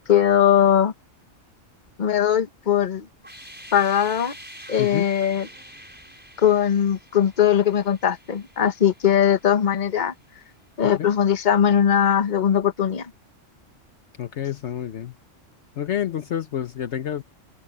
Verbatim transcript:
quedo, me doy por pagada Ujú. eh, con, con todo lo que me contaste. Así que de todas maneras, eh, Ok, profundizamos en una segunda oportunidad. ok, está muy bien. Ok, entonces, pues que tengas